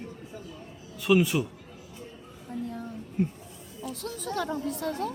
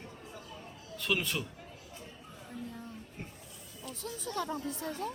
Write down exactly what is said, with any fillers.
손수. 아니야. 어, 손수가랑 비슷하지?